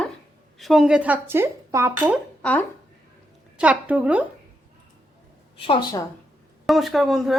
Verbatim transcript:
সঙ্গে থাকছে পাঁপড় আর চার টুকরো শসা। নমস্কার বন্ধুরা।